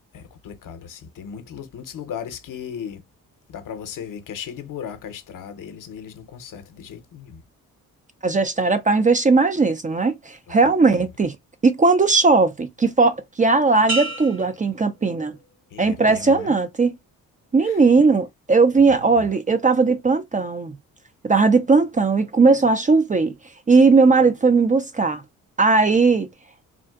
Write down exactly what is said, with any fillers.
É complicado, assim. Tem muito, muitos lugares que dá pra você ver que é cheio de buraco a estrada e eles, eles não consertam de jeito nenhum. A gestão era para investir mais nisso, não é? Realmente. E quando chove, que, fo- que alaga tudo aqui em Campina. É É mesmo, né? impressionante. Menino, eu vinha, olha, eu estava de plantão. Eu estava de plantão e começou a chover. E meu marido foi me buscar. Aí